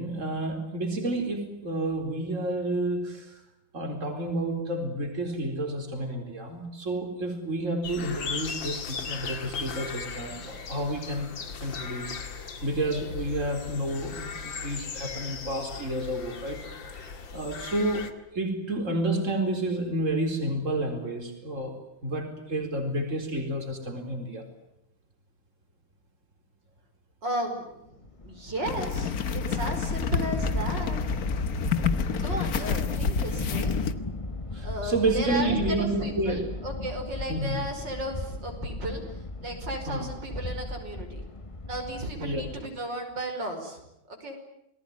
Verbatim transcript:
Uh, basically, if uh, we are uh, talking about the British legal system in India, so if we have to introduce this uh, British legal system, how we can introduce, because we have no this happened in past years ago, right? Uh, so, if to understand this is in very simple language, uh, what is the British legal system in India? Um, yes, it's as simple as that. Don't uh, think this way. Uh, So there are basically, we set of must people. like. Okay, okay, like there are set of uh, people, like five thousand people in a community. Now these people Yeah. need to be governed by laws. Okay,